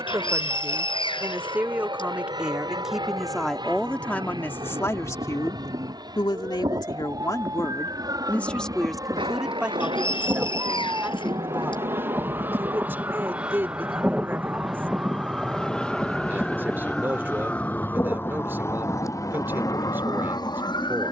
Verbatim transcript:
Profundly in a stereocomic air and keeping his eye all the time on Missus Slider's cube, who was unable to hear one word, Mister Squeers concluded by helping himself and passing the bottle, to which Ed did become a reverence. The acquisition of those drugs, without noticing them, continued his harangue as before.